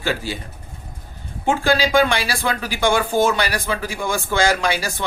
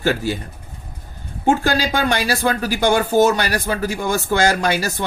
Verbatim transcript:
कर दिए हैं। पुट करने पर minus one to the power four, minus one to the power square, minus one